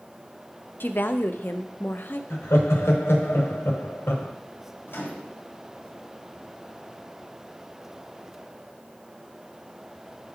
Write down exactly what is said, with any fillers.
She valued him more highly.